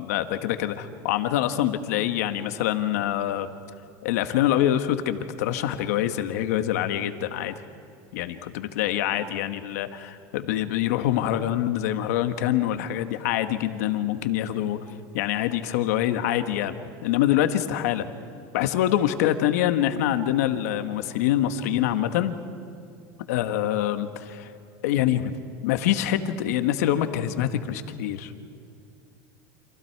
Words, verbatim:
ده ده كده كده. وعامة أصلا بتلاقيه يعني مثلا آه، الأفلام الأبيض والأسود كانت بتترشح لجوائز اللي هي جوائز العالية جدا عادي. يعني كنت بتلاقي عادي يعني ال... بي- بيروحوا مهرجان زي مهرجان كان والحاجات دي عادي جدا، وممكن ياخدوا يعني عادي يكسبوا جوائز عادي يعني. إنما دلوقتي استحالة. بحس برضو مشكلة تانية إن إحنا عندنا الممثلين المصريين عامة آه، يعني ما فيش حتة الناس اللي هم الكاريزماتيك مش كتير.